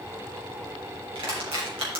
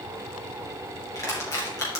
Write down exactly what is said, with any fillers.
(no speech)